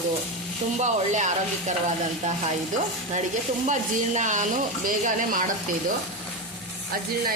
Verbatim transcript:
ತುಂಬ ಒಳ್ಳೆ ಆರೋಗ್ಯಕರವಾದಂತಹ ಇದು ಅಡುಗೆ. ತುಂಬ ಜೀರ್ಣನೂ ಬೇಗನೆ ಮಾಡುತ್ತೆ ಇದು. ಅಜೀರ್ಣ